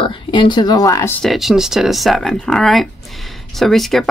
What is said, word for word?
into the last stitch instead of seven. All right, so we skip